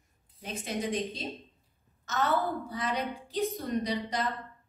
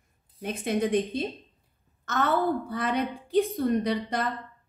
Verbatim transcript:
next stanza देखिए, आओ भारत की सुंदरता